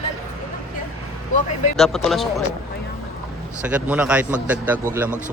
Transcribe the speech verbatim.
Dapat wala sa plastic. Sagad muna kahit magdagdag, wag lang magsukat.